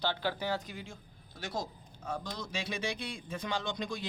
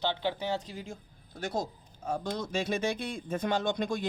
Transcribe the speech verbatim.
Start करते हैं आज की वीडियो। तो देखो अब देख लेते हैं कि जैसे मान लो अपने को ये